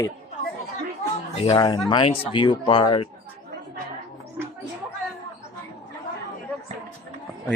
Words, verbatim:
Ayan, Mines View Park.